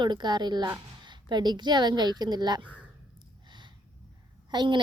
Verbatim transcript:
കൊടുക്കാറില്ല, പെഡിഗ്രി അവൻ കഴിക്കുന്നില്ല. ഇങ്ങനെ